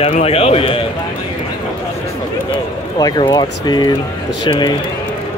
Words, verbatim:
I'm like, oh yeah. Like her walk speed, the shimmy.